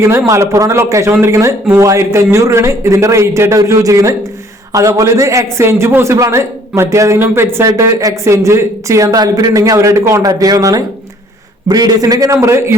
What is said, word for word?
മലപ്പുറമാണ് location വന്നിരിക്കുന്നത്. മൂവായിരത്തി അഞ്ഞൂറ് രൂപയാണ് ഇതിന്റെ റേറ്റ് ആയിട്ട് അവർ ചോദിച്ചിരിക്കുന്നത്. അതേപോലെ ഇത് എക്സ്ചേഞ്ച് പോസിബിൾ ആണ്. മറ്റേതെങ്കിലും പെറ്റ്സ് ആയിട്ട് എക്സ്ചേഞ്ച് ചെയ്യാൻ താല്പര്യം ഉണ്ടെങ്കിൽ അവരായിട്ട് കോൺടാക്ട് ചെയ്യാവുന്നതാണ്. ബ്രീഡേഴ്സിന്റെ ഒക്കെ നമ്പർ